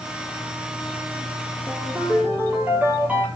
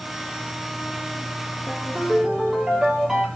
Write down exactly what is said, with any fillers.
(no speech)